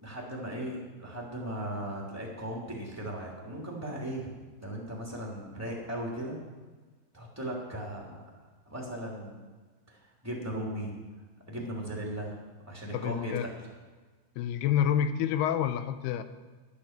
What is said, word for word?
لحد ما ايه لحد ما تلاقي القوام تقيل كده معاك. ممكن بقى ايه لو انت مثلا رايق قوي كده تحط لك آه، مثلا جبنه رومي، جبنه موتزاريلا، عشان طب القوام ال- يتقل. الجبنة الرومي كتير بقى ولا أحط